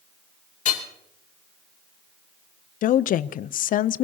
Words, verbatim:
Joe Jenkins sends me